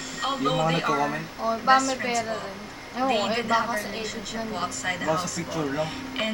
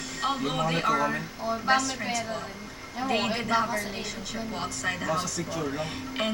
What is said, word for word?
Although they are best friends, they did have a relationship outside the household. And